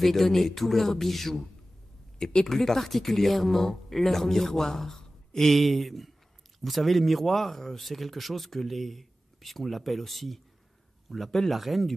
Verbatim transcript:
vais donner tous leurs bijoux, et plus particulièrement leurs miroirs. Et vous savez, les miroirs, c'est quelque chose que les, puisqu'on l'appelle aussi, on l'appelle la reine du